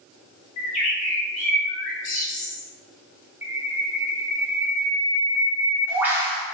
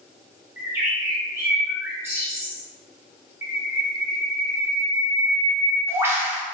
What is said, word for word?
(no speech)